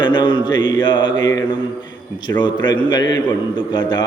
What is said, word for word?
ചെയ്യണം ശ്രോത്രങ്ങൾ കൊണ്ടു കഥ